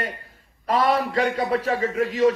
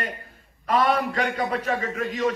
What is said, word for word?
आम घर का बच्चा गडरगी हो